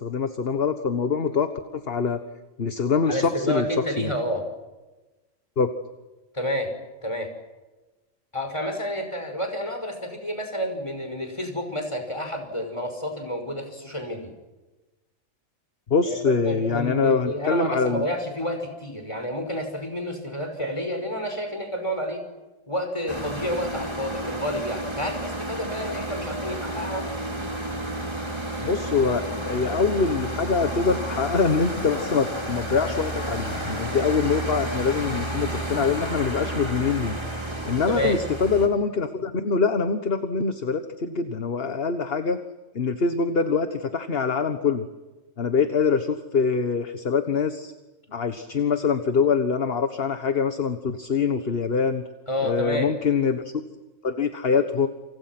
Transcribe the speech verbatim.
استخدمها استخدام غلط، فالموضوع متوقف على الاستخدام على الشخصي استخدامك انت للشخص ليها، ده. اه. بالظبط. تمام تمام. اه فمثلا انت دلوقتي انا اقدر استفيد ايه مثلا من من الفيسبوك مثلا كاحد المنصات الموجوده في السوشيال ميديا؟ بص يعني يعني انا لو في انا ما هنتكلم على مثلا ما ال... اضيعش فيه وقت كتير، يعني ممكن استفيد منه استفادات فعليه، لان انا شايف ان احنا بنقعد عليه وقت تضييع وقت على الفاضي في الغالب يعني، فهل في استفاده فعلا احنا مش عارفين نحققها؟ بص هو هي اول حاجه تقدر تحققها ان انت بس ما ما تضيعش وقتك عليه، يعني دي اول نقطه احنا لازم نكون متفقين عليها، ان احنا ما نبقاش مدمنين ليه. انما تمام. الاستفاده اللي انا ممكن اخدها منه، لا انا ممكن اخد منه استفادات كتير جدا. هو اقل حاجه ان الفيسبوك ده دلوقتي فتحني على العالم كله. انا بقيت قادر اشوف آه، حسابات ناس عايشين مثلا في دول اللي انا ما اعرفش عنها حاجه، مثلا في الصين وفي اليابان. اه آه، تمام. ممكن بشوف طريقه حياتهم.